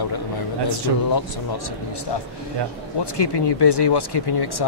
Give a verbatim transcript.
At the moment, that's there's true. Lots and lots of new stuff. Yeah. What's keeping you busy? What's keeping you excited?